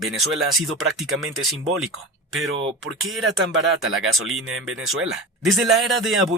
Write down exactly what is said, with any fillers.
Venezuela ha sido prácticamente simbólico. Pero, ¿por qué era tan barata la gasolina en Venezuela? Desde la era de abundancia